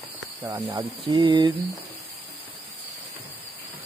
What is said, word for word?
Jalannya licin.